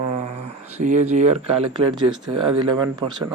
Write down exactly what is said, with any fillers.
CAGR calculate చేస్తే అది eleven percent